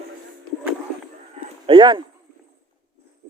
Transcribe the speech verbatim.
Ayan.